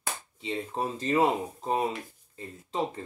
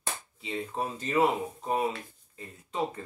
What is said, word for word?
Quienes continuamos con el toque